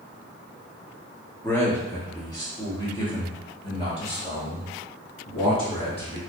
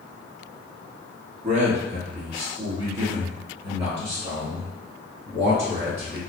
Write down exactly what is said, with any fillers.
Bread, at least, will be given, and not a stone. Water, at least.